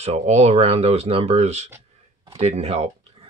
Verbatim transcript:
So all around those numbers didn't help.